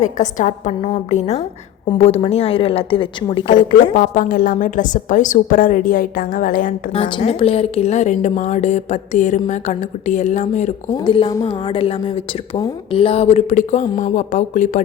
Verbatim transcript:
வைக்க ஸ்டார்ட் பண்ணோம் அப்படின்னா ஒம்பது மணி ஆயிரம் எல்லாத்தையும் வச்சு முடிக்க. அதுக்குள்ளே பாப்பாங்க எல்லாமே ட்ரெஸ்ஸப் ஆகி சூப்பராக ரெடி ஆகிட்டாங்க, விளையாண்டுருந்தாங்க. நான் சின்ன பிள்ளையா இருக்கையெல்லாம் ரெண்டு மாடு, பத்து எருமை, கண்ணுக்குட்டி எல்லாமே இருக்கும். இது இல்லாமல் ஆடு எல்லாமே வச்சுருப்போம். எல்லா உருப்படிக்கும் அம்மாவும் அப்பாவும் குளிப்பாட்டி